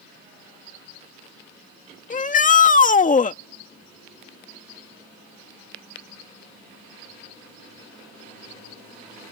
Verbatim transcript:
No!